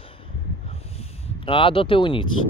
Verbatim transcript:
A do tyłu nic.